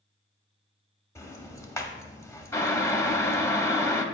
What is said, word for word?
(no speech)